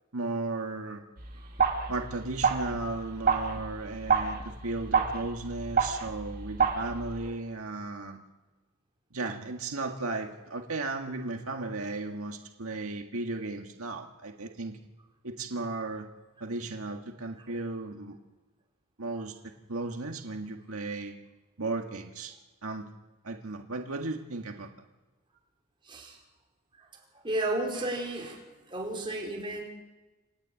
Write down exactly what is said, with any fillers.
more more traditional, more uh, to feel the closeness, so with the family. Uh, yeah, it's not like okay, I'm with my family. I must play video games now. I, I think it's more traditional. You can feel m- most the closeness when you play board games. And I don't know. What what do you think about that? Yeah, I would say I would say even